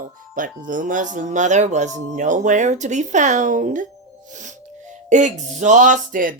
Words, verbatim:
but Luma's mother was nowhere to be found. Exhausted,